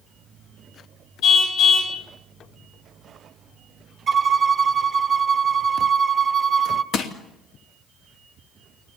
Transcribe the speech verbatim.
(no speech)